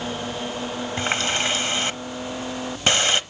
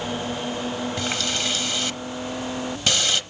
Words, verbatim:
(no speech)